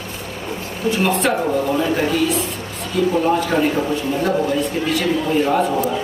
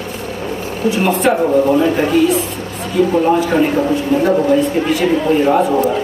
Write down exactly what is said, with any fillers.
कुछ मकसद होगा गवर्नमेंट का कि इस स्कीम को लॉन्च करने का कुछ मतलब होगा, इसके पीछे भी कोई राज होगा।